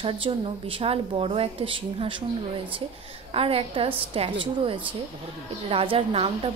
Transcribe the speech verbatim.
বসার জন্য বিশাল বড় একটা সিংহাসন রয়েছে আর একটা স্ট্যাচু রয়েছে। রাজার নামটা